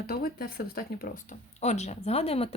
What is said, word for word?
Готовий це все достатньо просто. Отже, згадуємо